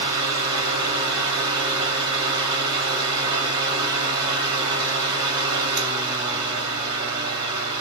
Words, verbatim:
(no speech)